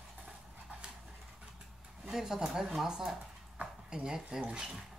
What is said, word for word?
Devi stata fare massa e niente, usci.